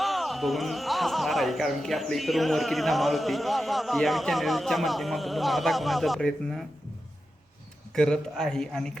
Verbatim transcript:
बघून हसणार आहे, कारण की आपल्या इतर रूमवर किती धमाल होती या चॅनलच्या माध्यमातून तुम्हाला दाखवण्याचा प्रयत्न करत आहे. आणि